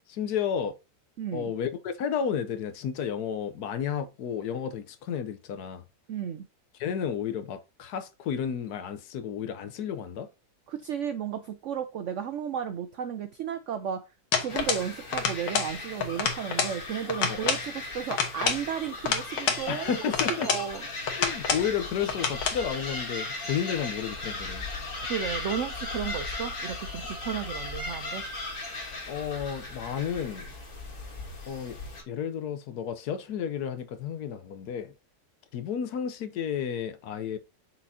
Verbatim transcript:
심지어 어, 음, 외국에 살다 온 애들이나 진짜 영어 많이 하고 영어 더 익숙한 애들 있잖아. 음. 걔네는 오히려 막 카스코 이런 말 안 쓰고 오히려 안 쓰려고 한다? 그치. 뭔가 부끄럽고 내가 한국말을 못하는 게 티날까 봐 조금 더 연습하고 외래어 안 쓰려고 노력하는데 걔네들은 보여주고 싶어서 안 가린 그 모습이 너무 싫어. 오히려 그럴수록 더 티가 나는 건데 본인들만 모르고 그런 거래. 그래. 너는 혹시 그런 거 있어? 이렇게 좀 불편하게 만든 사람들? 어, 나는 어, 예를 들어서 너가 지하철 얘기를 하니까 생각이 난 건데 기본 상식에 아예